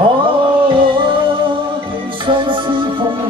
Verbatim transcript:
哦，相思风。